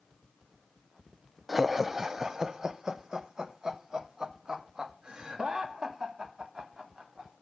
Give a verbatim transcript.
(no speech)